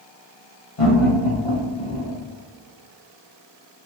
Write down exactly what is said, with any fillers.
(no speech)